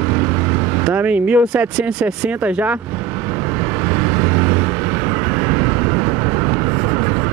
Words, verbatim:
Estamos em mil setecentos e sessenta já.